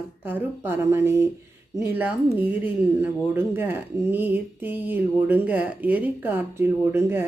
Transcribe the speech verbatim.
தருப்பரமனே. நிலம் நீரில் ஒடுங்க, நீர் தீயில் ஒடுங்க, எரிக்காற்றில் ஒடுங்க,